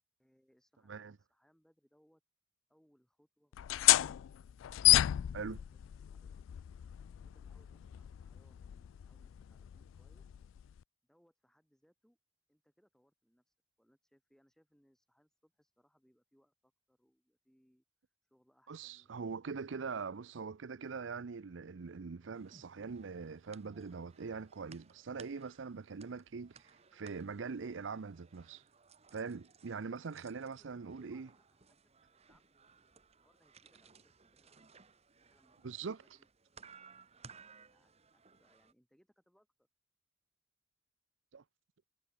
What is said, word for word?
تمام. حلو. دوت في حد ذاته انت كده طورت من نفسك، ولا انت شايف ايه؟ انا شايف ان الصحيان الصبح الصراحه بيبقى فيه وقت اكتر وبيبقى فيه شغل بص احسن. هو كده كده بص هو كده كده يعني ال- ال- ال- فاهم الصحيان، آه، فاهم بدري دوت ايه يعني كويس، بس انا ايه مثلا بكلمك ايه في مجال ايه العمل ذات نفسه. فاهم يعني مثلا خلينا مثلا نقول ايه. الحوار ده هيفيدك على فكره في مجال العمل. انت لما تصحى بالظبط. بدري آه، هت- هتبقى يعني انتاجيتك هتبقى اكتر. صح.